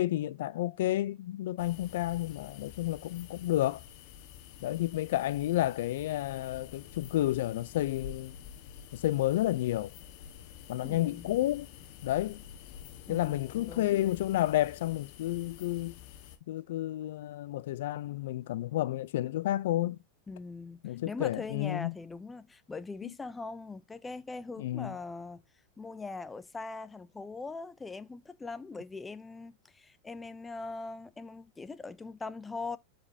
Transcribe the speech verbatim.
thì hiện tại ok, lương anh không cao nhưng mà nói chung là cũng cũng được. Đấy thì mấy cả anh nghĩ là cái cái chung cư giờ nó xây nó xây mới rất là nhiều mà nó nhanh bị cũ. Đấy thế là mình cứ thuê một chỗ nào đẹp xong mình cứ cứ cứ cứ một thời gian mình cảm thấy phù hợp mình lại chuyển đến chỗ khác thôi. Ừ. Nếu mà thuê ừ. nhà thì đúng là bởi vì biết sao không, cái cái cái hướng ừ. mà mua nhà ở xa thành phố thì em không thích lắm, bởi vì em em em em chỉ thích ở trung tâm thôi.